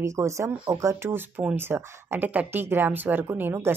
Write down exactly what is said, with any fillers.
ఇవి కోసం ఒక టూ స్పూన్స్ అంటే థర్టీ గ్రామ్స్ వరకు నేను